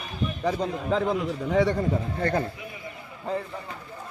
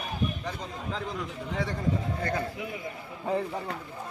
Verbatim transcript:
গাড়ি বন্ধ গাড়ি বন্ধ করে দেন। হ্যাঁ দেখেন এখানে হ্যাঁ গাড়ি বন্ধ।